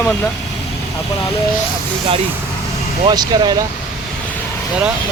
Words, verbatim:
मधलं आपण आलो आहे आपली गाडी वॉश करायला जरा